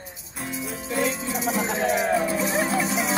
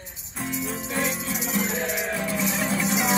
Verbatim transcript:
Thank you.